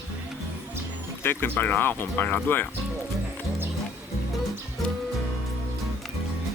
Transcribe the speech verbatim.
ได้กลิ่นปลาร้าหอมปลาร้าด้วยอ่ะ